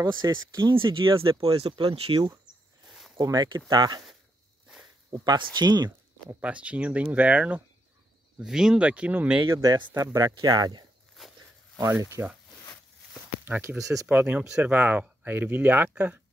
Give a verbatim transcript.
para vocês quinze dias depois do plantio como é que tá o pastinho, o pastinho de inverno vindo aqui no meio desta braquiária. Olha aqui, ó. Aqui vocês podem observar, ó, a ervilhaca